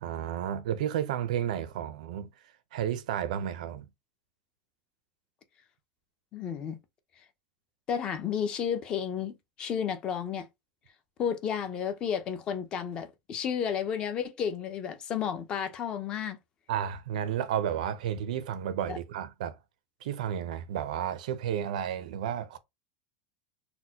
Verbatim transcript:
อ่าแล้วพี่เคยฟังเพลงไหนของแฮร์รี่สไตล์บ้างไหมครับผมอืมแต่ถามมีชื่อเพลงชื่อนักร้องเนี่ยพูดยากเลยว่าพี่อะเป็นคนจำแบบชื่ออะไรพวกเนี้ยไม่เก่งเลยแบบสมองปลาทองมากอ่างั้นเราเอาแบบว่าเพลงที่พี่ฟังบ่อยๆดีกว่าแบบพี่ฟังยังไงแบบว่าชื่อเพลงอะไรหรือว่า